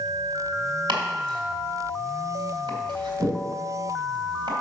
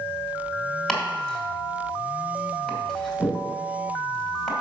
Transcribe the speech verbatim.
(no speech)